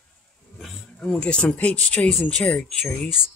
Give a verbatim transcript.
I'm gonna get some peach trees and cherry trees.